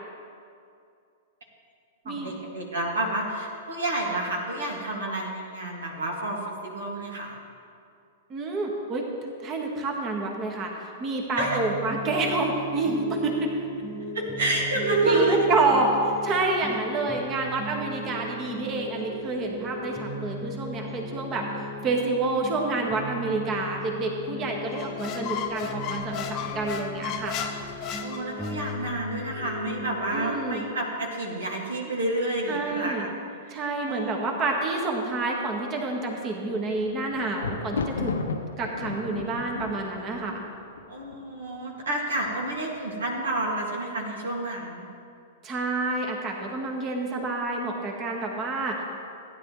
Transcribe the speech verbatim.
ขอมีงเด็กๆแล้วแบบว่าผู้ใหญ่ล่ะคะผู้ใหญ่ทำอะไรในงานแบบว่า Fall Festival เนี่ยค่ะอืมอุ๊ยถให้นึกภาพงานวัดเลยค่ะ มีปาโป่งปาแก้วยิงปืน อย่างนั้น เลยิงลูกย ดอกใช่อย่างงั้นเลยงานวัดอเมริกาดีๆนี่เองอันนี้คือเห็นภาพได้ชัดเลยคือช่วงเนี้ยเป็นช่วงแบบเฟสติวัลช่วงงานวัดอเมริกาเด็กๆผู้ใหญ่ก็ได้ออกมาสนุกกันออกมาสังสรรค์กันไรเงี้ยค่ะโอ้แล้วต้องยาวนานด้วยนะคะไม่แบบว่าอืไม่แบม บกฐินย้ายที่ไปเรื่อยๆอย่างใช่งี้ใช่ไหมคะใช่เหมือนแบบว่าปาร์ตีส่งท้ายก่อนที่จะโดนจำศีลอยู่ในหน้าหนาวก่อนที่จะถูกกักขังอยู่ในบ้านประมาณนั้นน่ะค่ะโอ้โฮอากาศก็ไม่ได้ถึงขั้นร้อนแล้วใช่ไหมคะในช่วงนั้นใช่อากาศก็กำลังเย็นสบายเหมาะกับการแบบว่า